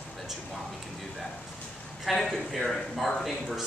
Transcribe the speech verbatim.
that you want, we can do that. Kind of comparing marketing versus